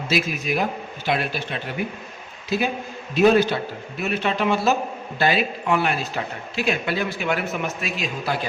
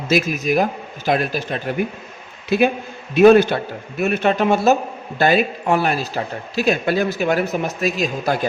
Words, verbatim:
देख लीजिएगा star delta starter भी, ठीक है। ड्यूअल स्टार्टर, ड्यूअल स्टार्टर मतलब डायरेक्ट ऑनलाइन स्टार्टर, ठीक है। पहले हम इसके बारे में समझते हैं कि होता क्या